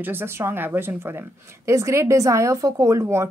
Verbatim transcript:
which is a strong aversion for them. There's great desire for cold water.